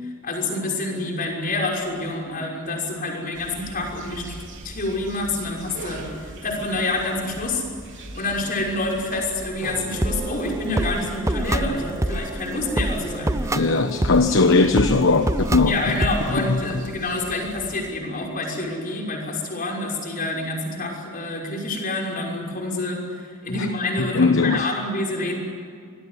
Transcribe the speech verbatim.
Also es ist ein bisschen wie beim Lehrerstudium, ähm, dass du halt den ganzen Tag irgendwie Theorie machst und dann hast du Referendariat ganz am Schluss und dann stellen Leute fest, irgendwie ganz am Schluss, oh, ich bin ja gar nicht so ein guter Lehrer, ich habe vielleicht keine Lust, Lehrer zu sein. Ja, ich kann es theoretisch, aber genau. Ja, genau. Und äh, genau das Gleiche passiert eben auch bei Theologie, bei Pastoren, dass die da den ganzen Tag äh, Griechisch lernen und dann kommen sie in die Gemeinde und haben keine Ahnung, wie sie reden.